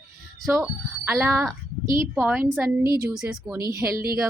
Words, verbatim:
so అలా ఈ points అన్నీ చూసేసుకొని హెల్దీగా